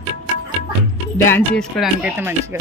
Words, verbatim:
dance చేసుకోవడానికి అయితే మంచిగా